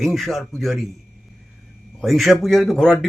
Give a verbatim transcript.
হিংসার পূজারী হিংসার পূজারী তো ঘোড়ার